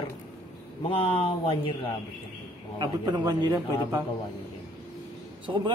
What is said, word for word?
Mga one year abot yan. Abot pa ng one year yan, pwede pa? Abot pa one year. So,